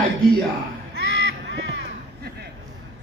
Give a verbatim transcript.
bahagia.